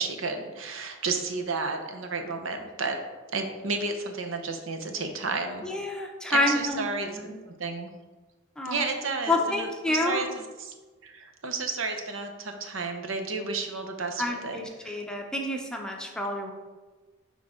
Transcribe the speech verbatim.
she could just see that in the right moment, but I maybe it's something that just needs to take time. Yeah, I'm so time to sorry it's something Oh, Yeah, it well, does, and thank I'm sorry you. it's I'm so sorry it's been a tough time, but I do wish you all the best I with it. appreciate it. Thank you so much for all your